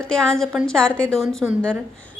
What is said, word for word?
ते आज आपण चार ते दोन सुंदर